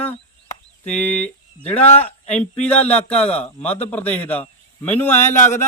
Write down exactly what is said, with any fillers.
ਤੇ ਜਿਹੜਾ ਐਮਪੀ ਦਾ ਇਲਾਕਾ ਗਾ ਮੱਧ ਪ੍ਰਦੇਸ਼ ਦਾ, ਮੈਨੂੰ ਐਂ ਲੱਗਦਾ